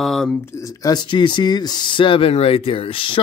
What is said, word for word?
Um, S G C seven right there.